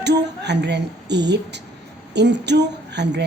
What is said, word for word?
two hundred eight into one hundred